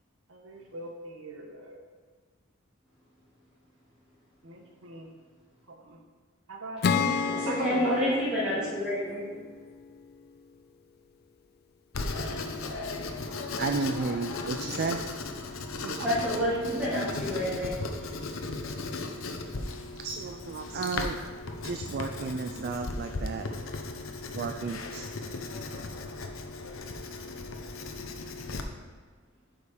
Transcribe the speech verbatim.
Others will fear. Which means, hold on. How do I? So can you only see the notes written? I didn't hear you. What you said? What what is the notes written? Um, just working and stuff like that. Working.